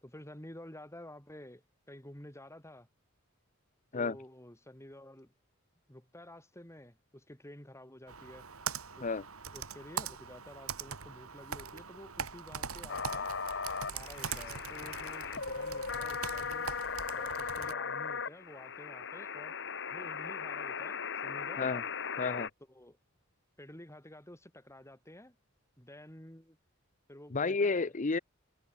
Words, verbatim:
तो फिर सन्नी देओल जाता है वहाँ पे, कहीं घूमने जा रहा था, तो सन्नी देओल रुकता है रास्ते में, उसकी ट्रेन खराब हो जाती है, तो उसके लिए रुक जाता है रास्ते में, उसको भूख लगी होती है, तो वो उसी गाँव के आ रहा होता है, तो जो आदमी होता है वो आते हैं वहाँ पे, और वो इडली खा रहा होता है सन्नी देओल, तो इडली खाते खाते उससे टकरा जाते हैं। देन फिर वो भाई ये ये